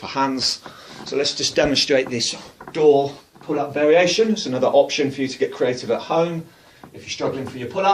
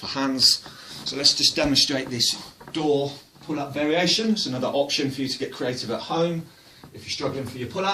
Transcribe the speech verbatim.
for hands. So let's just demonstrate this door pull-up variation. It's another option for you to get creative at home if you're struggling for your pull-up.